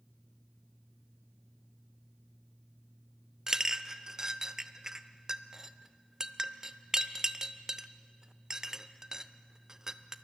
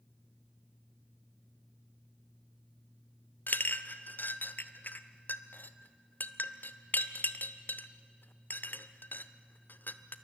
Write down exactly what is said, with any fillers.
(no speech)